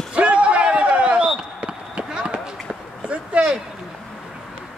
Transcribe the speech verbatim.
Sit there.